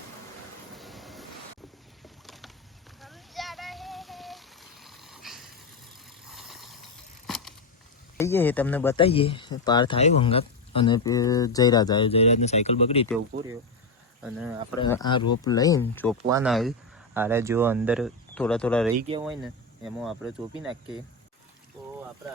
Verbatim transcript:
તમને બતાવીએ પાર્થ આવ્યો હંગાત અને જયરાજ આવ્યો. જયરાજની સાયકલ બગડી તો ઉભો રહ્યો અને આપણે આ રોપ લઈને ચોપવાના આવ્યું. આરે જો અંદર થોડા થોડા રહી ગયા હોય ને એમાં આપણે ચોપી નાખીએ તો આપણે